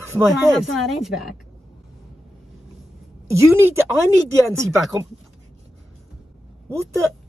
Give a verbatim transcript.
My Can head. I have some of that anti back? You need the. I need the anti back on. What the?